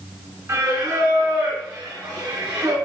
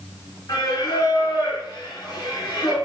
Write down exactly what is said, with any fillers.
(no speech)